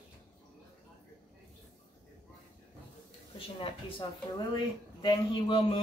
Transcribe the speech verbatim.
Pushing that piece off for Lily. Then he will move